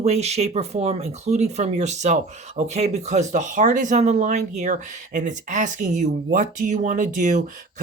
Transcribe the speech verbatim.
way, shape, or form, including from yourself, okay? Because the heart is on the line here, and it's asking you, what do you want to do?